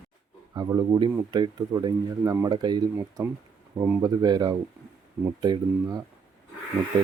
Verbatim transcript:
അവൾ കൂടി മുട്ടയിട്ട് തുടങ്ങിയാൽ നമ്മുടെ കയ്യിൽ മൊത്തം ഒമ്പത് പേരാവും മുട്ടയിടുന്ന മുട്ട